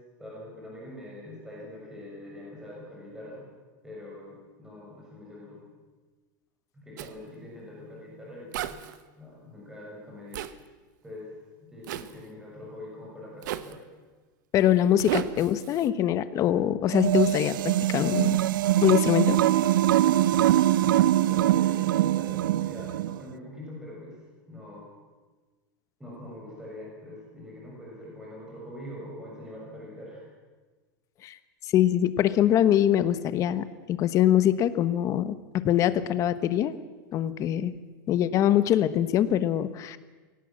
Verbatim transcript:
Estaba hablando con un amigo y me está diciendo que debería empezar a tocar guitarra, pero no, no estoy muy seguro. Porque cuando de chiquito intenté tocar guitarra y pues no, nunca, nunca me dio. Pues sí, sí, ningún otro hobby como para practicar. Pero la música, ¿te gusta en general? O, o sea, si te gustaría practicar un, un instrumento. Ya aprendí un poquito, pero pues no, no como me gustaría. Entonces dije que no puede ser como en otro hobby o, o enseñarme a tocar guitarra. Sí, sí, sí. Por ejemplo, a mí me gustaría, en cuestión de música, como aprender a tocar la batería, como que me llama mucho la atención, pero